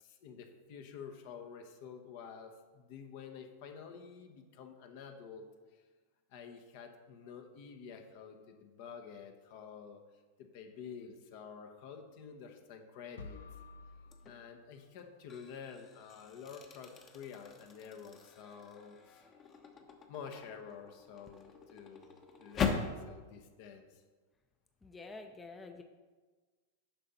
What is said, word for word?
in the future. So result was the when I finally become an adult, I had no idea how to debug it, how to pay bills, or how to understand credits. And I had to learn a lot of trial and error, so much error, so to learn so these steps. Yeah, yeah, yeah.